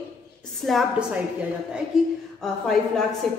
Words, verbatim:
slab decide किया जाता है कि फाइव लाख से